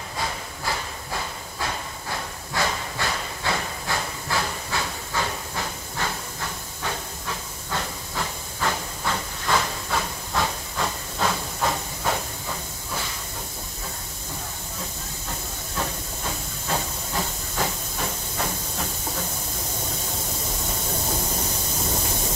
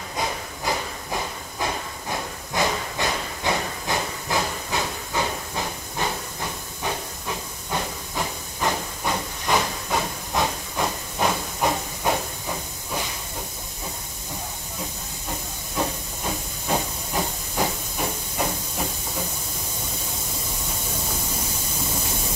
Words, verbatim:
(no speech)